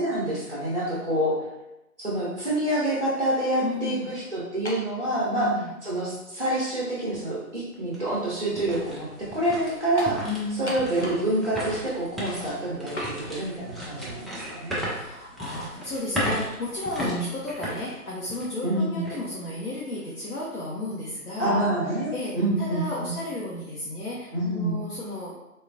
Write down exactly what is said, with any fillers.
なんですかね、なんかこう、その積み上げ方でやっていく人っていうのは、まあ、その最終的にその一気にドーンと集中力を持ってこれから、それを全部分割してこうコンスタントにやり続けるみたいな感じなんですかね。そうですね。もちろん人とかね、あのその状況によってもそのエネルギーって違うとは思うんですが、えただおっしゃるようにですね、あのその